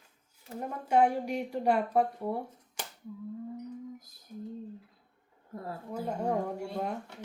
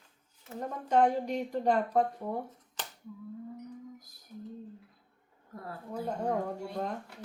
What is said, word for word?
Ano naman tayo dito dapat, oh. Ah, see. Wala, oh, di ba?